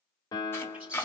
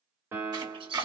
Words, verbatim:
(no speech)